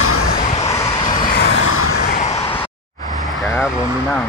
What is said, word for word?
Cá bom não.